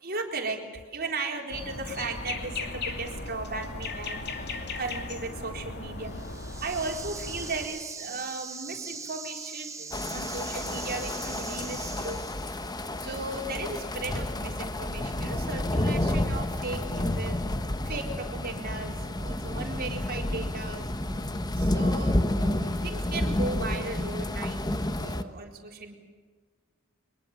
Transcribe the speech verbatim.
You are correct. Even I agree to the fact that this is the biggest drawback we have currently with social media. I also feel there is um, misinformation on social media which we believe is true. So there is a spread of misinformation, you know, circulation of fake news, fake propagandas, so unverified data. So things can go viral overnight uh, on social media.